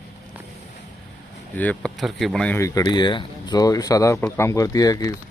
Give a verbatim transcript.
ये पत्थर की बनाई हुई कड़ी है जो इस आधार पर काम करती है कि